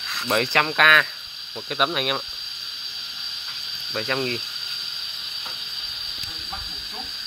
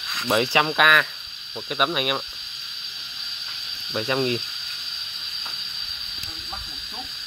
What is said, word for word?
bảy trăm k một cái tấm này anh em ạ, bảy trăm nghìn.